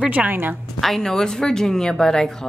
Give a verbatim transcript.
Virginia. I know it's Virginia, but I call